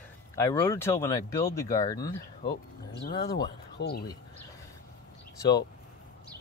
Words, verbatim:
I rototill when I build the garden. Oh, there's another one. Holy. So